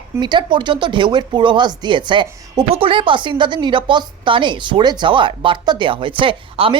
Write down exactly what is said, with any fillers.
Metre পর্যন্ত ঢেউয়ের পূর্বাভাস দিয়েছে। উপকূলের বাসিন্দাদের নিরাপদ স্থানে সরে যাওয়ার বার্তা দেওয়া হয়েছে। আমি